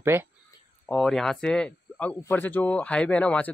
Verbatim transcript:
पे, और यहाँ से ऊपर से जो हाईवे है ना वहाँ से